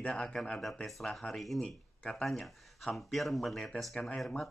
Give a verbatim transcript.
tidak akan ada Tesla hari ini. Katanya hampir meneteskan air mata.